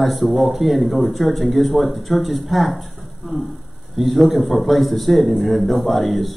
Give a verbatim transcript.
Nice to walk in and go to church, and guess what? The church is packed. Mm. He's looking for a place to sit, and nobody is